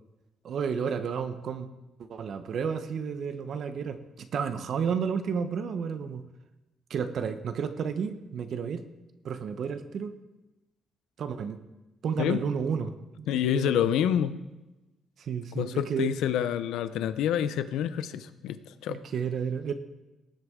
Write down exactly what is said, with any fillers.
Oye, logra pegar un combo a la prueba así de, de lo mala que era. Yo estaba enojado llegando a la última prueba, pues era como, quiero estar ahí, no quiero estar aquí, me quiero ir. Profe, ¿me puedo ir al tiro? Toma, póngame el ¿Sí? uno uno. Y yo hice lo mismo. Sí, sí, Con es suerte que, hice la, la alternativa y hice el primer ejercicio. Listo, chao. es que era, era, era-